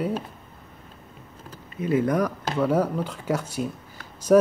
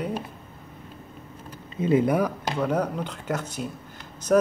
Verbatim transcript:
Il est là, voilà notre carte SIM.